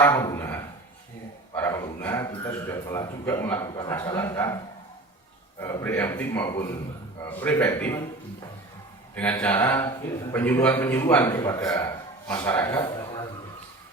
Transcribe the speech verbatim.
para pengguna, para pengguna kita sudah telah juga melakukan langkah-langkah uh, preemptif maupun uh, preventif dengan cara penyuluhan-penyuluhan kepada masyarakat